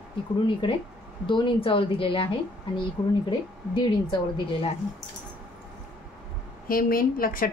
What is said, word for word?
इकडून इकडे दोन इंचावर दिलेले आहे आणि इकडून इकडे दीड इंचावर दिलेले आहे. हे मेन लक्षात